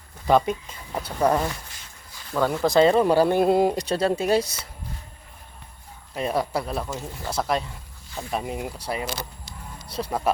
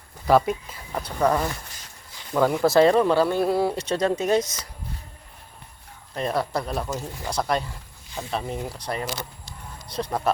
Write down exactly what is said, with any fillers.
topic at saka maraming pasahero, maraming estudyante guys, kaya tagal ako sakay, ang daming pasahero. Sus, naka